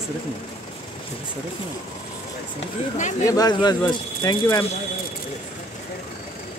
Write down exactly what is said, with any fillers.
सड़क में सड़क में ये बस बस बस थैंक यू मैम।